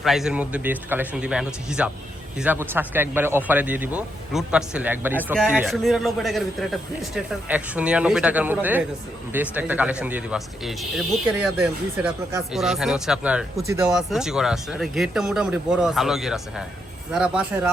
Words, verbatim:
প্রাইজের মধ্যে best collection দিবে এন্ড হচ্ছে হিজাব হিজাব হচ্ছে আজকে একবারে অফারে দিয়ে দিব লুটপাট সেলে একবারে স্টক ক্লিয়ার একশো নিরানব্বই টাকার ভিতরে একটা বেস্ট একটা একশো নিরানব্বই টাকার মধ্যে বেস্ট একটা কালেকশন দিয়ে দিব আজকে এই যে বুকের ইয়া দেন দুই সাইডে আপনার কাজ করা আছে এখানে হচ্ছে আপনার কুচি দেওয়া আছে কুচি করা আছে আর গেটটা মোটামুটি বড় আছে ভালো গেট আছে হ্যাঁ যারা বাসায়